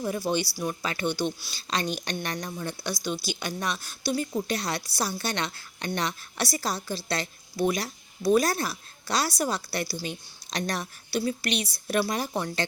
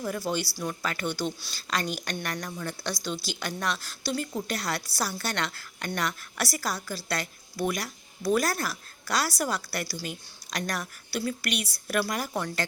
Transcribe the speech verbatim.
वर voice note पाठवतो आणि अण्णांना म्हणत असतो की अण्णा तुम्ही कुठे आहात सांगा ना. अण्णा असे का करताय, बोला बोला ना, का असं वागताय तुम्ही. अण्णा तुम्ही प्लीज रमाला कॉन्टॅक्ट